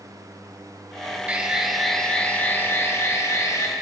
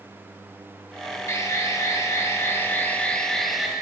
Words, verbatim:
(no speech)